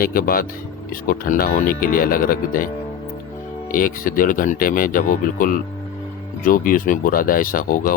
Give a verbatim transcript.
के बाद इसको ठंडा होने के लिए अलग रख दें। एक से डेढ़ घंटे में जब वो बिल्कुल जो भी उसमें बुरादा ऐसा होगा